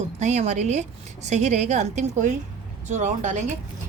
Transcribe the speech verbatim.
उतना ही हमारे लिए सही रहेगा। अंतिम कोई जो राउंड डालेंगे